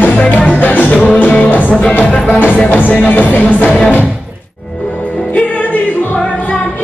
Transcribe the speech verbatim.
Hear these words.